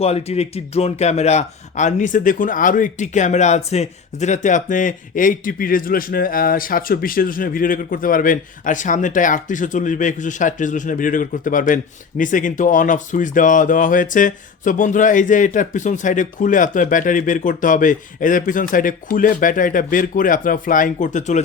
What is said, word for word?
কোয়ালিটির একটি drone camera. আর নিচে দেখুন আরও একটি ক্যামেরা আছে যেটাতে আপনি এইটটি পি রেজুলেশনে সাতশো বিশ রেজুলেশনে ভিডিও রেকর্ড করতে পারবেন, আর সামনেটায় আটত্রিশশো চল্লিশ বা একুশশো ষাট রেজুলেশনে ভিডিও রেকর্ড করতে পারবেন। নিচে কিন্তু অন অফ সুইচ দেওয়া দেওয়া হয়েছে। সো বন্ধুরা এই যে এটার পিছন সাইডে খুলে আপনার ব্যাটারি বের করতে হবে, এই যে পিছন সাইডে খুলে ব্যাটারিটা বের করে আপনারা ফ্লাইং করতে চলে